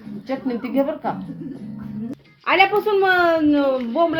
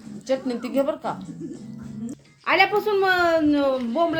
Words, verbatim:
चटणी ती घे बरं का. आल्यापासून बोंबला